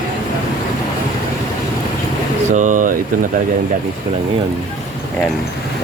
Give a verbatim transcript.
So ito na talaga yung dating school lang ngayon. Ayan.